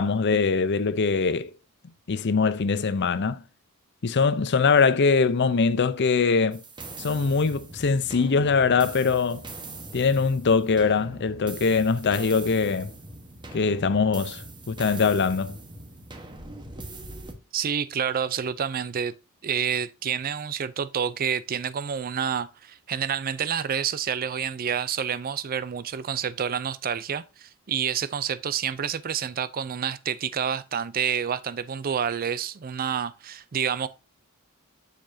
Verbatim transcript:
de, de lo que hicimos el fin de semana. Y son, son la verdad que momentos que son muy sencillos, la verdad, pero tienen un toque, ¿verdad? El toque nostálgico que, que estamos justamente hablando. Sí, claro, absolutamente. Eh, tiene un cierto toque, tiene como una... Generalmente en las redes sociales hoy en día solemos ver mucho el concepto de la nostalgia y ese concepto siempre se presenta con una estética bastante, bastante puntual. Es una, digamos,